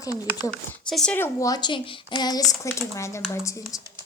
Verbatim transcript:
YouTube. So I started watching and I just clicking random buttons.